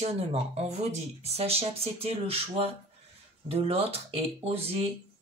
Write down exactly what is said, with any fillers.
On vous dit, sachez accepter le choix de l'autre et oser